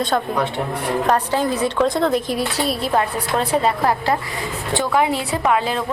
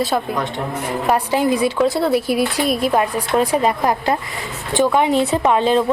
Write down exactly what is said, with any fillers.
Shopping first time visit করেছে তো দেখিয়ে দিচ্ছি কী কী পারচেস করেছে। দেখো একটা চোকার নিয়েছে পার্লের ওপর,